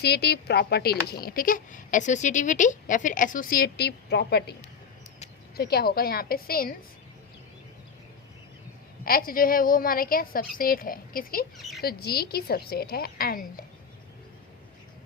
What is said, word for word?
Associative property लिखेंगे, ठीक है, एसोसिएटिविटी या फिर एसोसिएटिव प्रॉपर्टी। तो क्या होगा यहाँ पे, सिंस एच जो है वो हमारा क्या सबसेट है, किसकी, तो जी की सबसेट है, एंड